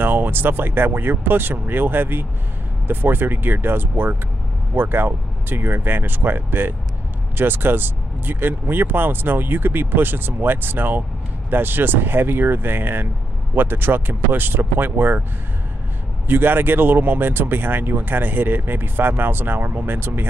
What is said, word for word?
know, and stuff like that. When you're pushing real heavy, the four thirty gear does work work out to your advantage quite a bit. Just because you, when you're plowing snow, you could be pushing some wet snow that's just heavier than what the truck can push, to the point where you got to get a little momentum behind you and kind of hit it, maybe five miles an hour momentum behind